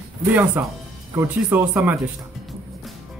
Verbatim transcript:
リアンさん、ごちそうさまでした。